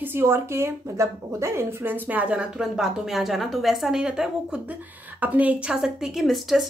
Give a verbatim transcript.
किसी और के मतलब होता है इन्फ्लुएंस में आ जाना, तुरंत बातों में आ जाना, तो वैसा नहीं रहता है। वो खुद अपने इच्छा शक्ति की मिस्ट्रेस